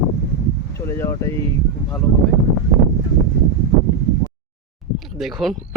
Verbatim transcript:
চলে যাওয়াটাই খুব ভালো হবে। দেখুন